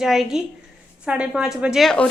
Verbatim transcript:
जाएगी साढ़े पाँच बजे और